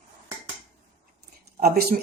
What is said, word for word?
अब इसमें